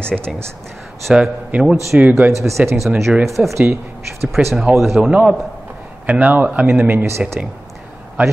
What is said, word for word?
settings. So in order to go into the settings on the Jura F fifty, you have to press and hold this little knob, and now I'm in the menu setting.